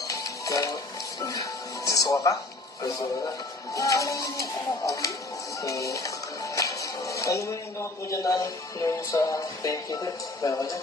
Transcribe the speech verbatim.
Sesuatu apa? Ano mo yung gamot mo dyan na yung sa painkiller?